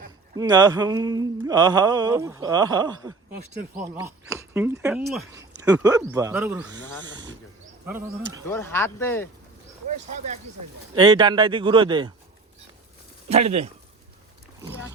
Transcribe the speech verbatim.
কষ্টের ফল হাত দে, এই ডান্ডায় দিয়ে ঘুরে দে, ছাড়ি দে।